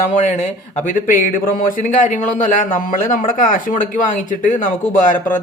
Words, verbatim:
പോലെയാണ്. അപ്പൊ ഇത് പെയ്ഡ് പ്രൊമോഷനും കാര്യങ്ങളൊന്നും അല്ല, നമ്മൾ നമ്മുടെ കാശ് മുടക്കി വാങ്ങിച്ചിട്ട് നമുക്ക് ഉപകാരപ്രദ